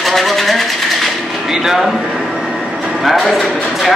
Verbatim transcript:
Be done. Now is it the